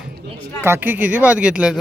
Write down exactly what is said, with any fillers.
काकी किती भात घेतलाय?